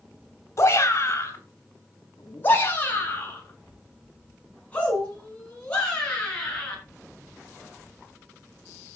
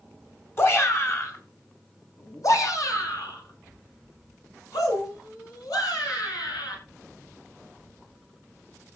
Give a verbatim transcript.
(no speech)